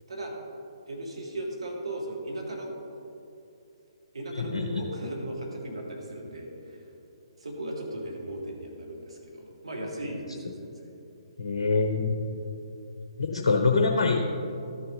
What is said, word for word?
ただ エルシーシー を使うとその田舎の田舎の高校からの発着になったりするんで、そこがちょっとね盲点にはなるんですけど、まあ安いですよ全然。へえ。いつからろくねんまえに